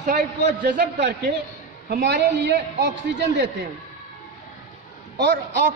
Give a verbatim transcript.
side को जज़ब करके हमारे लिए ऑक्सीजन देते हैं और